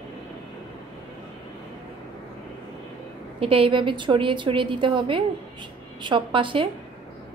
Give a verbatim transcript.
এটা এইভাবে ছড়িয়ে ছড়িয়ে দিতে হবে সব পাশে।